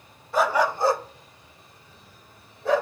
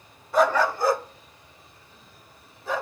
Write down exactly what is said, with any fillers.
(no speech)